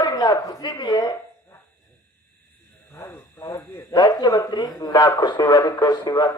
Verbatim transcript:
ना खुशी भी है, राज्य मंत्री ना खुशी वाली कैसी बात।